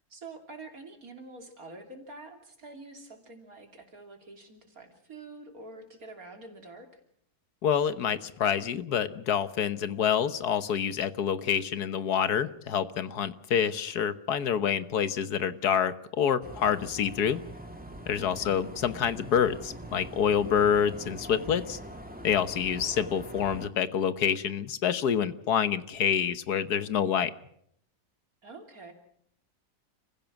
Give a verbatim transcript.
So, are there any animals other than bats that use something like echolocation to find food or to get around in the dark? Well, it might surprise you, but dolphins and whales also use echolocation in the water to help them hunt fish or find their way in places that are dark or hard to see through. There's also some kinds of birds, like oil birds and swiftlets. They also use simple forms of echolocation, especially when flying in caves where there's no light. Okay.